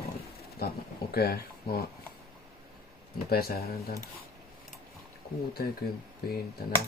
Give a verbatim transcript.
Tän, okei, okay, mä no pesään tän kuuteenkymppiin tänään.